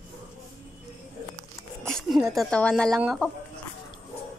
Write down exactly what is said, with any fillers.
Natatawa na lang ako.